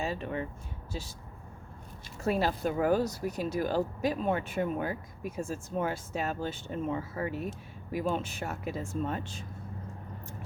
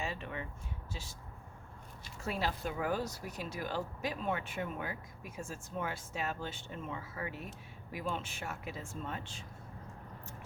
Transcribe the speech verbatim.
or just clean up the rows, we can do a bit more trim work because it's more established and more hardy. We won't shock it as much.